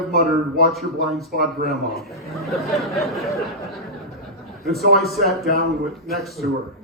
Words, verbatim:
muttered, "Watch your blind spot, Grandma." And so I sat down with, next to her.